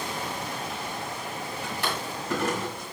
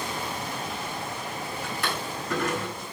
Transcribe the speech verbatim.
(no speech)